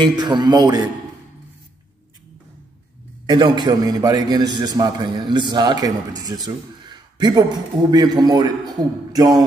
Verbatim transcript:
promoted. And don't kill me, anybody. Again, this is just my opinion. And this is how I came up in jiu-jitsu. People who are being promoted who don't